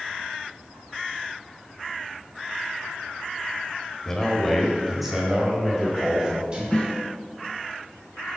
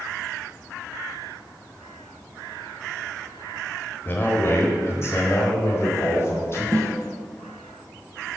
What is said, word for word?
Then I'll wait and send out another call from two.